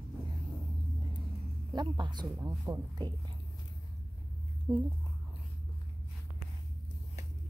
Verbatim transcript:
Lampaso lang konti.